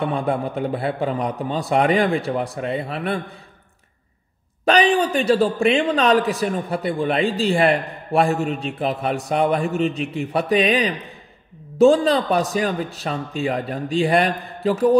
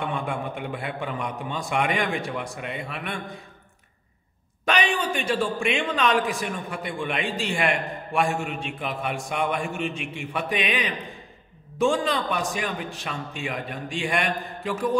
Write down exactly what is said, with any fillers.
ਆਤਮਾ ਦਾ ਮਤਲਬ ਹੈ ਪਰਮਾਤਮਾ ਸਾਰਿਆਂ ਵਿੱਚ ਵਸ ਰਹੇ ਹਨ। ਤਾਈਓ ਤੇ ਜਦੋਂ ਪ੍ਰੇਮ ਨਾਲ ਕਿਸੇ ਨੂੰ ਫਤਿਹ ਬੁਲਾਈਦੀ ਹੈ, ਵਾਹਿਗੁਰੂ ਜੀ ਕਾ ਖਾਲਸਾ ਵਾਹਿਗੁਰੂ ਜੀ ਕੀ ਫਤਿਹ, ਦੋਨਾਂ ਪਾਸਿਆਂ ਵਿੱਚ ਸ਼ਾਂਤੀ ਆ ਜਾਂਦੀ ਹੈ, ਕਿਉਂਕਿ